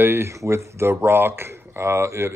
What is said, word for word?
With The Rock, uh, it